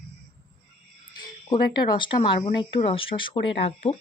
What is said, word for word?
খুব একটা রসটা মারবো না, একটু রস রস করে রাখবো।